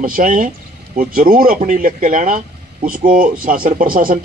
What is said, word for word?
समस्याएं हैं वो जरूर अपनी लिख के लेना, उसको शासन प्रशासन